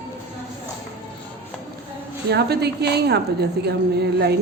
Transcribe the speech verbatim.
यहाँ पे देखिए, यहाँ पे जैसे कि हमने लाइन